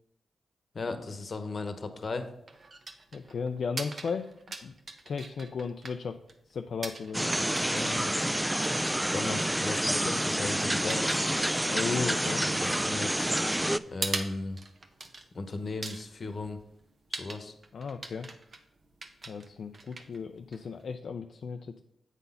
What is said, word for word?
Ja, das ist auch in meiner Top drei. Okay, und die anderen zwei? Technik und Wirtschaft separat oder? Ähm, Unternehmensführung, sowas. Ah, okay. Ja, das sind gute, das sind echt ambitionierte